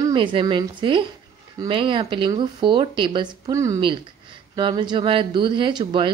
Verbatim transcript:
Measurement से मैं यहाँ पे लेंगी फोर टेबलस्पून मिल्क। नॉर्मल जो हमारा दूध है जो बॉईल